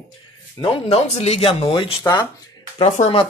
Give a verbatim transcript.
Não, não desligue à noite, tá? Para formatar